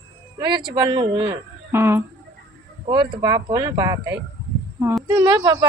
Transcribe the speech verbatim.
முயற்சி பண்ணுவோம் கோர்த்து பார்ப்போன்னு பார்த்தேன் இதுவுமே பாப்பா